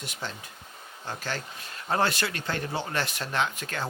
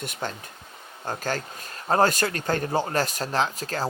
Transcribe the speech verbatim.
to spend. Okay, and I certainly paid a lot less than that to get a